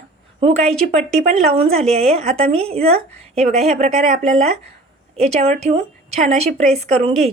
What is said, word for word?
हुकाईची पट्टी पण लावून झाली आहे. आता मी इथं हे बघा ह्या प्रकारे आपल्याला याच्यावर ठेवून छान अशी प्रेस करून घ्यायची.